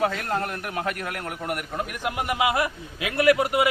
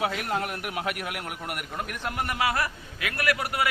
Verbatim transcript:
வகையில் நாங்கள் இன்று மகாஜிகளை உங்களுக்கு கொண்டு வந்திருக்கிறோம். இது சம்பந்தமாக எங்களை பொறுத்தவரை